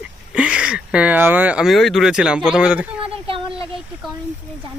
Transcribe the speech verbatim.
হ্যাঁ আমি ওই দূরে ছিলাম প্রথমে। তোমাদের কেমন লাগে একটু কমেন্টে জানাও।